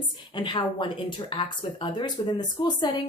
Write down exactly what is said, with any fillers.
and how one interacts with others within the school setting.